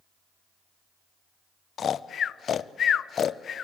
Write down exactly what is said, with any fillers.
(no speech)